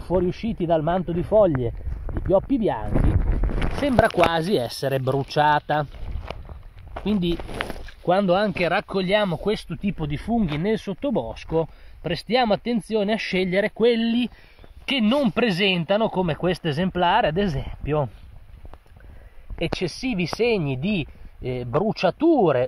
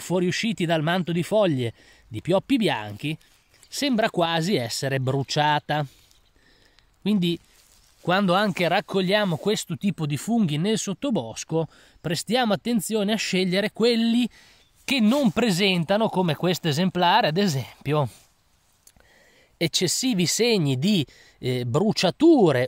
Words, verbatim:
fuoriusciti dal manto di foglie di pioppi bianchi, sembra quasi essere bruciata. Quindi quando anche raccogliamo questo tipo di funghi nel sottobosco, prestiamo attenzione a scegliere quelli che non presentano, come questo esemplare ad esempio, eccessivi segni di eh, bruciature